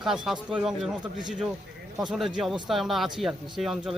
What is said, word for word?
স্বাস্থ্য এবং যে সমস্ত কৃষিজ ফসলের যে অবস্থায় আমরা আছি আর কি সেই অঞ্চলে